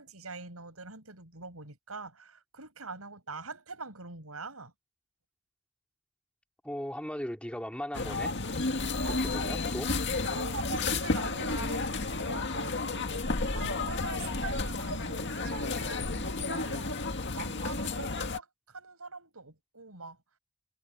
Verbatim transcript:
디자이너들한테도 물어보니까 그렇게 안 하고 나한테만 그런 거야. 어, 한마디로 네가 만만한 거네? 그렇게 보면 또? 하는 사람도 없고 막